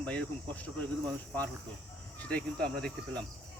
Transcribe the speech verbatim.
বা এরকম কষ্ট করে কিন্তু মানুষ পার হতো, সেটাই কিন্তু আমরা দেখতে পেলাম।